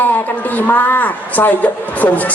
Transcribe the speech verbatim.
กันดีมากใช่ผม